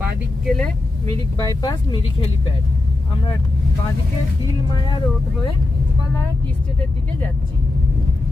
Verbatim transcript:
বাদিক গেলে Mirik bypass, Mirik helipad. আমরা বাদিকে তিলমায়া রোড হয়ে কলার টি স্টেটের দিকে যাচ্ছি।